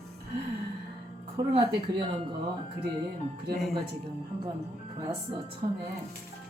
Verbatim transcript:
코로나 때 그려놓은 거 그림 그려놓은 네. 거 지금 한번 보았어 처음에.